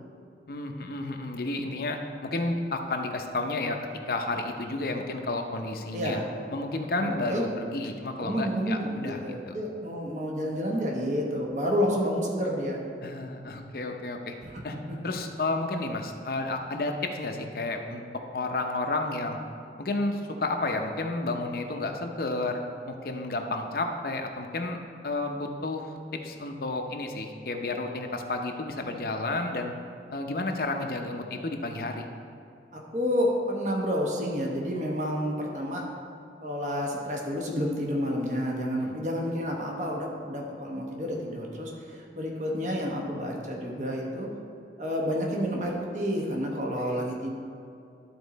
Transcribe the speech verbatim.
Mmm, mhm mhm. Jadi intinya mungkin akan dikasih taunya ya ketika hari itu juga ya, mungkin kalau kondisinya Iya. memungkinkan baru "Ayo, pergi, cuma kalau kamu enggak, ya bangun," udah gitu, gitu. "ayo mau mau jalan-jalan nggak?" Gitu, baru langsung bangun seger dia. Oke oke oke. Nah, terus, eee, mungkin nih Mas, eee, ada tips nggak sih kayak untuk orang-orang yang mungkin suka apa ya, mungkin bangunnya itu nggak seger, mungkin gampang capek, atau mungkin, eee, butuh tips untuk ini sih, kayak biar rutinitas pagi itu bisa berjalan dan, eee, gimana cara ngejaga mood itu di pagi hari? Aku pernah browsing ya, jadi memang pertama kelola stres dulu sebelum tidur malamnya, jangan Mhm. jangan mikirin apa-apa, udah udah kalau mau tidur ya tidur. Terus berikutnya yang aku baca juga itu, eee, banyakin minum air putih, karena kalau Oke. lagi ti